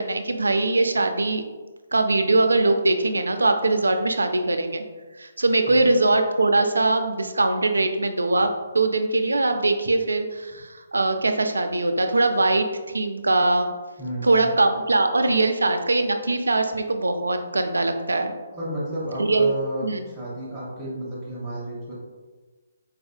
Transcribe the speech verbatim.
करना है कि भाई ये शादी का वीडियो अगर लोग देखेंगे ना तो आपके रिजॉर्ट में शादी करेंगे। सो मेरे को ये हम्म। रिजॉर्ट थोड़ा सा डिस्काउंटेड रेट में दो आप दो दिन के लिए, और आप देखिए फिर अ, कैसा शादी होता है, थोड़ा वाइट थीम का, थोड़ा हम्म। कम फ्लावर और रियल फ्लावर्स का। ये नकली फ्लावर्स मेरे को बहुत गंदा लगता है। और मतलब आपका रियल। हम्म। शादी आपके मतलब कि हमारे जो